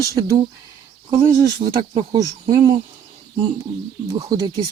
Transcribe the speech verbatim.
Іду, коли ж ви так проходжу мимо, виходить якийсь